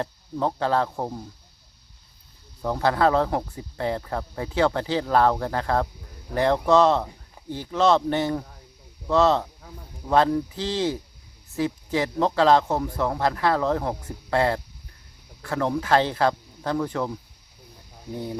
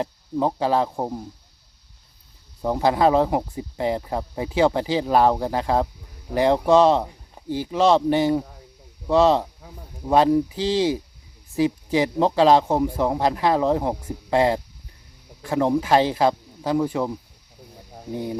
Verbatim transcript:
มกราคมสองพันห้าร้อยหกสิบแปดครับไปเที่ยวประเทศลาวกันนะครับแล้วก็อีกรอบหนึ่งก็วันที่สิบเจ็ดมกราคมสองพันห้าร้อยหกสิบแปดขนมไทยครับท่านผู้ชมนี่